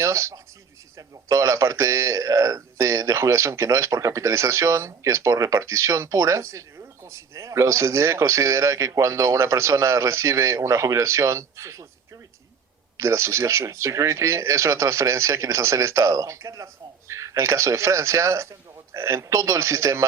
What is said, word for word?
toda la parte de, de jubilación que no es por capitalización, que es por repartición pura. La O C D E considera que cuando una persona recibe una jubilación de la Social Security es una transferencia que les hace el Estado. En el caso de Francia, en todo el sistema